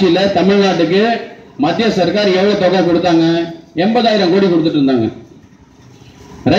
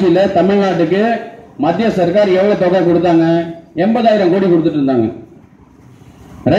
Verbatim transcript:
தமிழ்நாட்டுக்கு மத்திய சர்க்கார் எவ்வளவு தொகை கொடுத்தாங்க? எண்பதாயிரம் கோடி கொடுத்துட்டு இருந்தாங்க.